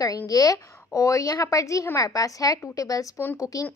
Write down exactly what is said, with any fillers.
करेंगे। और यहाँ पर जी हमारे पास है टू टेबल स्पून कुकिंग